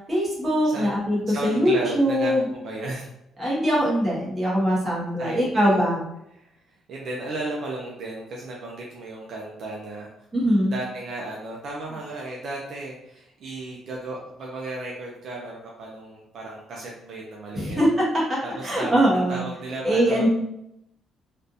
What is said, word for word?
Facebook, Sa na-upload ko sa SoundCloud, YouTube. nagamit mo ba 'yan? Ay hindi ako hindi, hindi ako ma-SoundCloud, Ay ikaw hindi. ba? Hindi, naalala ko lang din kasi nabanggit mo yung kanta na Mhm. dati nga ano tama ka nga, eh, dati i gagawa 'pag magre-record ka meron ka pa nung parang cassette pa yun na maliit. Tapos tawag ang Oo, tawag nilang ano A&.